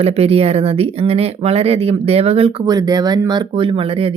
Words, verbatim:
അതുപോലെ പെരിയാർ നദി, അങ്ങനെ വളരെയധികം ദേവകൾക്ക് പോലും ദേവന്മാർക്ക് പോലും വളരെയധികം